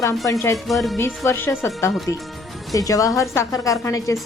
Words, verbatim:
ग्रामपंचायतवर वीस वर्ष सत्ता होती. ते जवाहर साखर कारखान्याचे